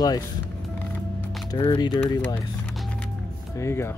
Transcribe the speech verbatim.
Life. Dirty, dirty life. There you go.